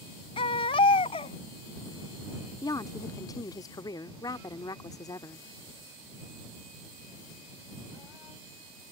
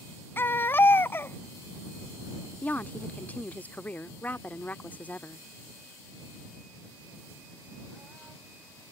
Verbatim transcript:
Beyond, he had continued his career, rapid and reckless as ever.